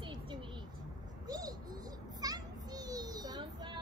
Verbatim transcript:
seeds do we eat? We eat some seeds. Some